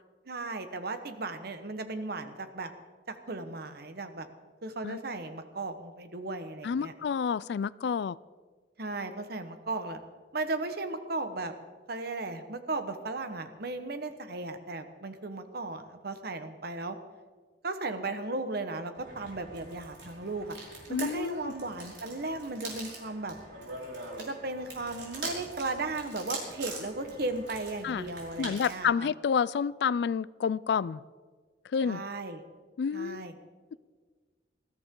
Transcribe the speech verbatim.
ใช่ แต่ว่าติดหวานเนี่ย มันจะเป็นหวานจากแบบ จากผลไม้ จากแบบ คือเขาจะใส่มะกอกลงไปด้วย อะไรออา มอย่างเงะี้ย กอก ใส่มะกอก ใช่ พอใส่มะกอกแล้ว มันจะไม่ใช่มะกอกแบบ เขาเรียกอะไร มะกอกแบบฝรั่งอะ ไม่ ไม่แน่ใจอะ แต่มันคือมะกอกอะ พอใส่ลงไปแล้ว ก็ใส่ลงไปทั้งลูกเลยนะ แล้วก็ตำแบบหยาบ ๆ ทั้งลูกอะ มอัืนจะให้ความหวาม นปลาแล่ม มันจะเป็นความแบบ มันจะเป็นความไม่ได้กระด้างแบบว่าเผ็ด แล้วก็เค็มไปอย่าคง่ะ เดียว อะไรอยเหมือน่างเแบบงี้ยทำใหค้่ะ ตัวส้มตำมันกลมกล่อมขึ้ใชน ่ อืใช่ ม